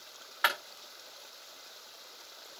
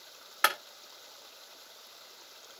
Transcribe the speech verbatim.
(no speech)